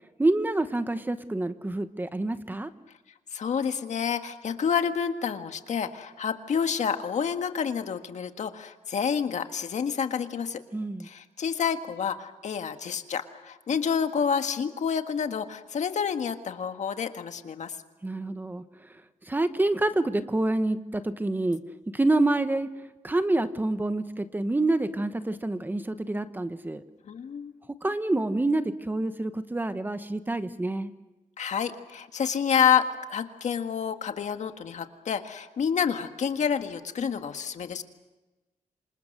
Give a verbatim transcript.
みんなが参加しやすくなる工夫ってありますか？そうですね。役割分担をして、発表者、応援係などを決めると、全員が自然に参加できます。うん。小さい子は絵やジェスチャー、年長の子は進行役など、それぞれに合った方法で楽しめます。なるほど。最近家族で公園に行った時に池の周りで亀やトンボを見つけてみんなで観察したのが印象的だったんです。うん。他にもみんなで共有するコツがあれば知りたいですね。はい。写真や発見を壁やノートに貼って、みんなの発見ギャラリーを作るのがおすすめです。